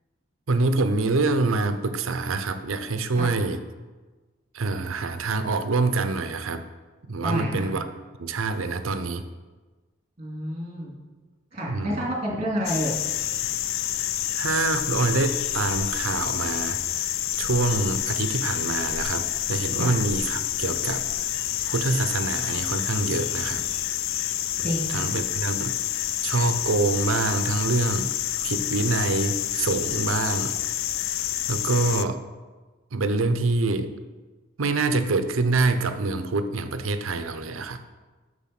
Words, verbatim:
วันนี้ผมมีเรื่องมาปรึกษาครับอยากให้ช่วยเอ่อหาทางออกร่วมกันหน่อยอะครับผมว่ามันเป็นหวังของชาติเลยนะตอนนี้อืมค่ะอืมไม่ทราบว่าเป็นเรื่องอะไรเอ่ยถ้าคุณออยได้ตามข่าวมาช่วงอาทิตย์ที่ผ่านมานะครับจะเห็นว่ามันมีค่ะข่าวเกี่ยวกับพุทธศาสนาเนี่ยค่อนข้างเยอะนะครับจริงทั้งเป็นเรื่องช่อโกงบ้างทั้งเรื่องผิดวินัยสงฆ์บ้าง แล้วก็เป็นเรื่องที่ไม่น่าจะเกิดขึ้นได้กับเมืองพุทธอย่างประเทศไทยเราเลยอะครับ